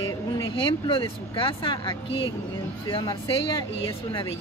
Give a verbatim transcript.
Un ejemplo de su casa aquí en Ciudad Marsella y es una belleza.